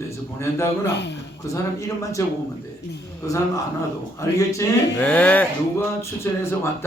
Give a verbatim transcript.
에서 보낸다거나 네. 그 사람 이름만 적어오면 돼. 네. 그 사람 안 와도 알겠지? 네. 누가 추천해서 왔다.